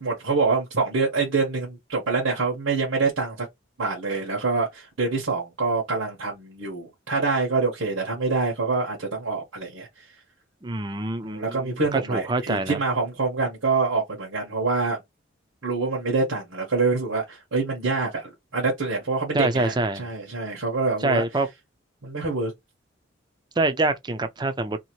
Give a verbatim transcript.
หมดเขาบอกว่าสองเดือนไอเดือนหนึ่งจบไปแล้วเนี่ยเขาไม่ยังไม่ได้ตังค์สักบาทเลยแล้วก็เดือนที่สองก็กำลังทำอยู่ถ้าได้ก็โอเคแต่ถ้าไม่ได้เขาก็อาจจะต้องออกอะไรเงี้ยอืมแล้วก็มีเพื่อนผมที่มาพร้อมๆกันก็ออกไปเหมือนกันเพราะว่ารู้ว่ามันไม่ได้ตังค์แล้วก็เลยรู้สึกว่าเอ้ยมันยากอ่ะอันนั้นตัวใหญ่เพราะเขาไม่ได้ใช่ใช่ใช่ใช่เขาก็เลยใช่เพราะมันไม่ค่อยเวิร์กใช่ยากจริงครับถ้าสมมติ